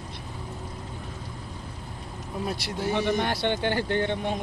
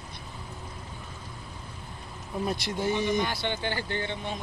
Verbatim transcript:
मच्छी दही